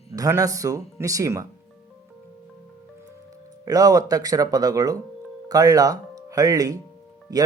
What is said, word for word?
ಧನಸ್ಸು, ನಿಶೀಮ. ಳ ಒತ್ತಕ್ಷರ ಪದಗಳು ಕಳ್ಳ, ಹಳ್ಳಿ,